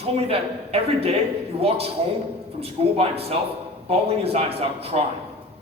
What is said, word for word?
told me that every day he walks home from school by himself, bawling his eyes out, crying.